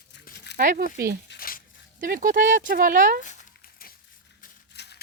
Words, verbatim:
High ফুপি, তুমি কোথায় যাচ্ছ বলো?